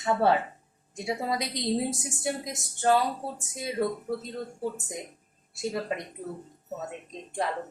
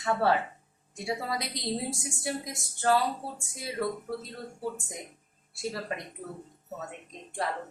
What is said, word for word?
খাবার যেটা তোমাদেরকে ইমিউন সিস্টেমকে স্ট্রং করছে, রোগ প্রতিরোধ করছে, সেই ব্যাপারে একটু তোমাদেরকে একটু আলো